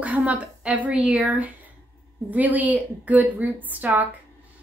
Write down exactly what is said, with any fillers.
come up every year. Really good rootstock.